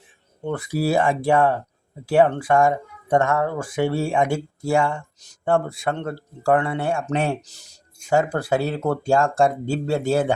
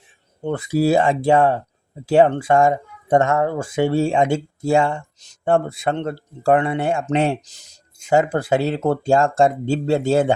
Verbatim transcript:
उसकी आज्ञा के अनुसार तथा उससे भी अधिक किया। तब संग कर्ण ने अपने सर्प शरीर को त्याग कर दिव्य देह